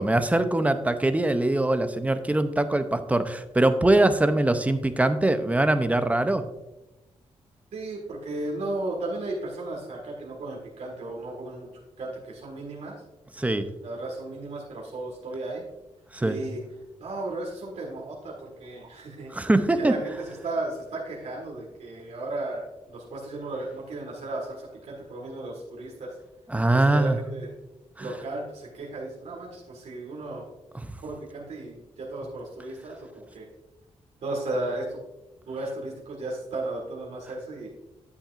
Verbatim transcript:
Me acerco a una taquería y le digo, hola señor, quiero un taco al pastor, pero ¿puede hacérmelo sin picante? ¿Me van a mirar raro? Sí, porque no, también hay personas acá que no comen picante o no comen mucho picante, que son mínimas, Sí, la verdad son mínimas, pero solo estoy ahí. sí. Y no, pero eso es un temota porque ya la gente se está, se está quejando de que ahora los puestos ya no, no quieren hacer la salsa picante por lo mismo de los turistas. Entonces ya la Ah, gente local se queja, dice, no manches, pues si uno come picante y ya todos por los turistas, o como que todos uh, estos lugares turísticos ya se están adaptando más a eso y